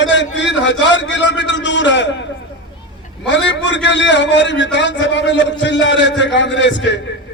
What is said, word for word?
तीन हजार किलोमीटर दूर है। मणिपुर के लिए हमारी विधानसभा में लोग चिल्ला रहे थे कांग्रेस के,